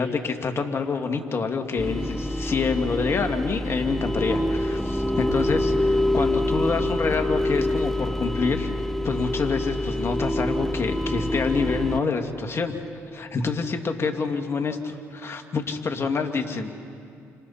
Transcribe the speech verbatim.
de que está tratando algo bonito, algo que si me lo delegan a mí, a mí me encantaría. Entonces, cuando tú das un regalo que es como por cumplir, pues muchas veces pues notas algo que, que esté al nivel, ¿no?, de la situación. Entonces siento que es lo mismo en esto. Muchas personas dicen,